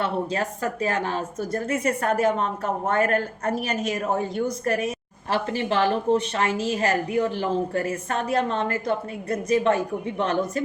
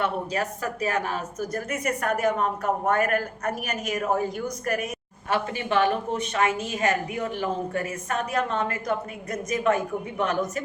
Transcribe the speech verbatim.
हो गया सत्यानाश। तो जल्दी से सादिया माम का viral onion hair oil use करें, अपने बालों को शाइनी, हेल्दी और लॉन्ग करें। सादिया माम ने तो अपने गंजे भाई को भी बालों से